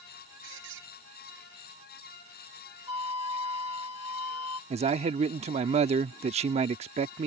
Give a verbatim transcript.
as I had written to my mother that she might expect me